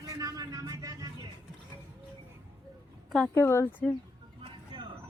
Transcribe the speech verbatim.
কাকে বলছে?